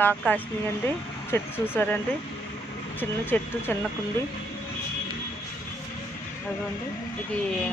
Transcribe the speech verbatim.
బాగా కాసినాయండి. చెట్టు చూసారండి, చిన్న చెట్టు చిన్నకుంది. అదిగోండి ఇది